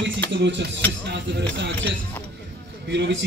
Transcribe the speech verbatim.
To byl čas šestnáct devadesát šest.